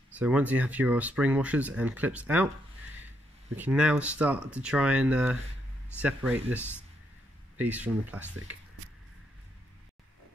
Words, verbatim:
So once you have your spring washers and clips out, we can now start to try and uh, separate this piece from the plastic.